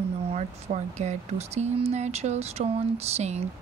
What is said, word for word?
Do not forget to steam natural stone sink